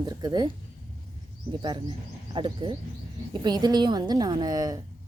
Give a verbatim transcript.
இருக்குது. இங்கே பாருங்கள் அடுக்கு. இப்போ இதுலேயும் வந்து நான்